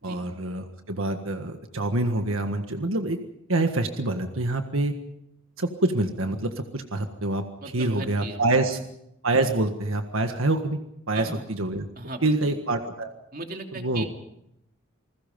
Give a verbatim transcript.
जी। और उसके बाद अ, चाउमीन हो गया, मंचू मतलब एक क्या है फेस्टिवल है, तो यहाँ पे सब कुछ मिलता है, मतलब सब कुछ खा सकते हो आप। खीर मतलब हो हर गया, चीज़। पायस पायस बोलते हैं, आप पायस खाए हो कभी? हाँ, पायस वो हाँ। चीज़ हो गया, हाँ, खीर का एक बिल्कुल। पार्ट होता है, मुझे तो लगता है वो कि